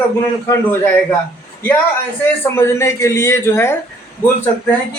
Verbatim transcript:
गुणनखंड हो जाएगा। या ऐसे समझने के लिए जो है बोल सकते हैं कि